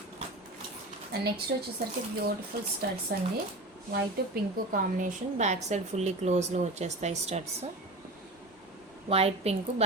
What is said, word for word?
And next వచ్చేసరికి beautiful studs అండి, white pink combination, back side fully క్లోజ్లో వచ్చేస్తాయి studs, white pink.